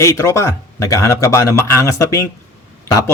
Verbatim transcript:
Hey tropa, naghahanap ka ba ng maangas na pink? Tapos